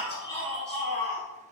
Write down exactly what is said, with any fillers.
(no speech)